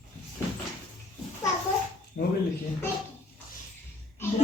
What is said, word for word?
mobile लेके